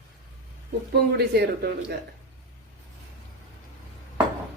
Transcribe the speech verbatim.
ഉപ്പും കൂടി ചേർത്ത് കൊടുക്കുക.